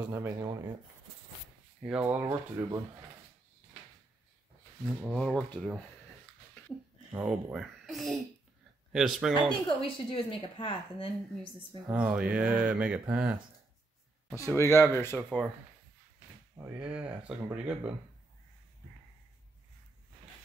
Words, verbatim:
Doesn't have anything on it yet. You got a lot of work to do, bud. A lot of work to do. Oh boy. Yeah, spring on. I think what we should do is make a path and then use the sprinklers. Oh yeah, make a path. Let's see what we got here so far. Oh yeah, it's looking pretty good, bud.